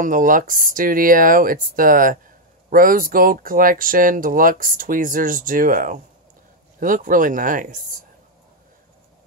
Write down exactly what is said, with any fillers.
From the Luxe Studio. It's the Rose Gold Collection Deluxe Tweezers Duo. They look really nice.